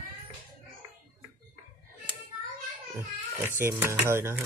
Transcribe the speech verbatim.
Để xem hơi nó